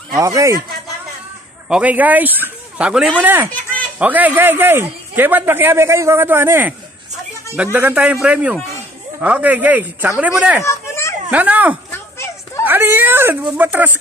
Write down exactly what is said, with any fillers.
Okay. Okay guys. Sagulin mo na. Okay, okay, okay. Kaya ba't makiabi kayo kakatuan eh? Dagdagan tayong premyo. Okay, okay. Sagulin mo na. No, no. Ano yun? Matras